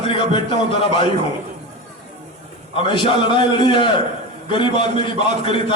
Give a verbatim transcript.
का बेटा हूं, तेरा भाई हूं, हमेशा लड़ाई लड़ी है, गरीब आदमी की बात करी था।